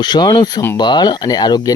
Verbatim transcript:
પોષણ, સંભાળ અને આરોગ્ય